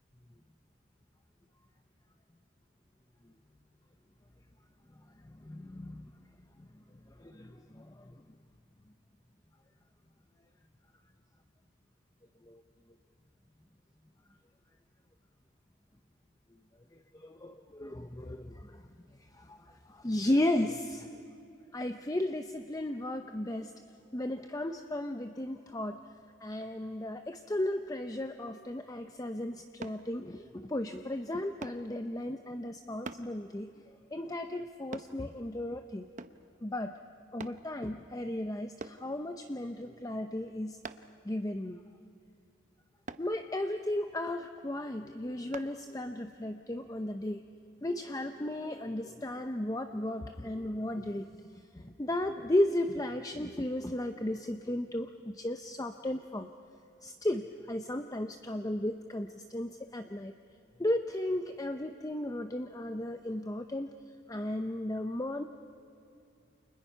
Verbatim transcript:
Yes, I feel discipline work best when it comes from within thought, and uh, external pressure often acts as a starting push. For example, deadlines and responsibility entitled force me into routine. But over time, I realized how much mental clarity is given me. My everything are quiet, usually spent reflecting on the day, which help me understand what worked and what didn't. That this reflection feels like discipline to just soften form. Still, I sometimes struggle with consistency at night. Do you think everything routine are the important and uh, more